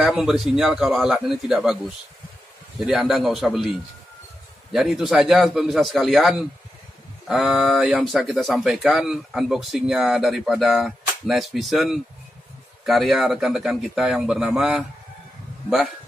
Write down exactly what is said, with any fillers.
Saya memberi sinyal kalau alat ini tidak bagus. Jadi Anda nggak usah beli. Jadi itu saja pemirsa sekalian uh, yang bisa kita sampaikan. Unboxingnya daripada Nice Vision, karya rekan-rekan kita yang bernama Mbah